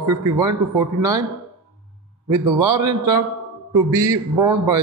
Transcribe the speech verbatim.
fifty-one to forty-nine, with the variant term to be borne by